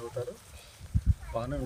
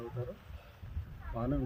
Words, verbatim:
అవుతారు. బాగానే